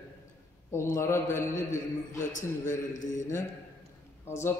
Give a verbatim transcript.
onlara belli bir mühletin verildiğini, azap